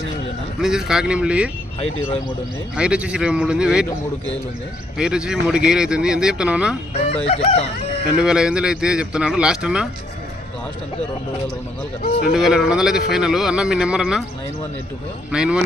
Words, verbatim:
కాకినేమిలి height ఇరవై మూడు ఉంది. హైట్ వచ్చేసి ఇరవై మూడు ఉంది. వెయిట్ మూడు కేజీలు ఉంది. వెయిట్ వచ్చేసి మూడు కేజీలు అవుతుంది. ఎంత చెప్తున్నావు అన్న? రెండు ఐదు చెప్తాను. రెండు వేల ఐదు వందలు అయితే చెప్తున్నాడు. లాస్ట్ అన్న లాస్ట్ అంటే రెండు వేల రెండు వందలు రెండు వేల రెండు వందలు అయితే ఫైనల్ అన్న. మీ నెంబర్ అన్న nine one eight two five nine one